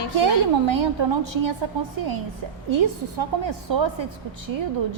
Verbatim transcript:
Naquele momento eu não tinha essa consciência. Isso só começou a ser discutido